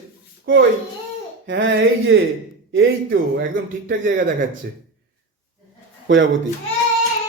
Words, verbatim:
কই? হ্যাঁ এই যে, এই তো একদম ঠিকঠাক জায়গা দেখাচ্ছে প্রজাপতি।